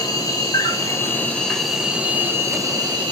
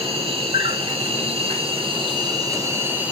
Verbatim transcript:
(no speech)